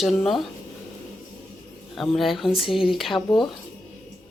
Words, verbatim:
জন্য আমরা এখন সেহরি খাবো।